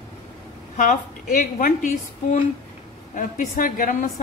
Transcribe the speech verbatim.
half एक one teaspoon पिसा गरम मसाला,